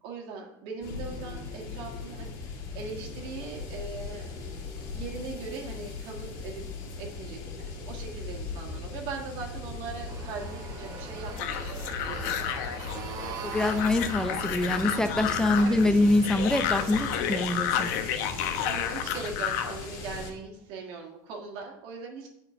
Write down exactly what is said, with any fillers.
O yüzden benim de o yüzden etrafımda hani eleştiriyi, eee, yerine göre, hani, kabul edip etmeyeceklerini o şekilde insanlar oluyor. Ben de zaten onlara kalbini kıracak bir şey yapmamayı Bu biraz mayın tarlası gibi yani nasıl yaklaşacağını bilmediğin insanları etrafında tutmuyorum diyorsun. Hiç gerek yok. Samimi gelmeyi hiç sevmiyorum bu konuda. O yüzden hiç